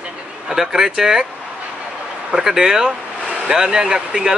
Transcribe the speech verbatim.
Ada krecek, perkedel, dan yang nggak ketinggalan